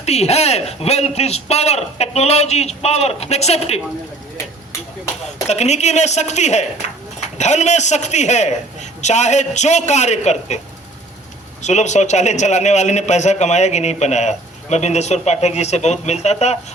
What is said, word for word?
है, wealth is power, technology is power, accept it. तकनीकी में शक्ति है, धन में शक्ति है, चाहे जो कार्य करते। सुलभ शौचालय चलाने वाले ने पैसा कमाया कि नहीं बनाया? मैं बिंदेश्वर पाठक जी से बहुत मिलता था।